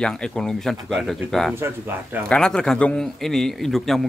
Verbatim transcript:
Yang ekonomisan juga ada juga. Ekonomisan juga ada. Karena tergantung ini induknya mungkin.